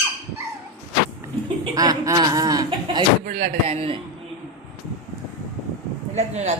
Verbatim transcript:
ആ ആ ആ ഐസ് പിള്ളേട്ടെ ഞാനും എല്ലാത്തിനും